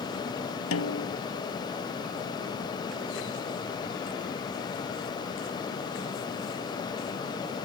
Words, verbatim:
(no speech)